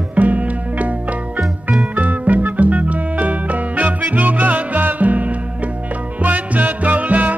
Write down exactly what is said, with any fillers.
(no speech)